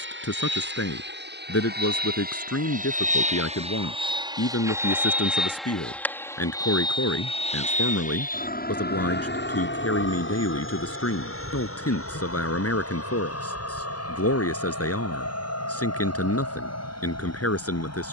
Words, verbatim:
to such a state that it was with extreme difficulty I could walk, even with the assistance of a spear, and Cory Cory, as formerly, was obliged to carry me daily to the stream. All tints of our American forests, glorious as they are, sink into nothing in comparison with this